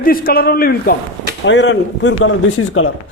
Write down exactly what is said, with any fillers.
This color only will come. Iron, pure color, this is color.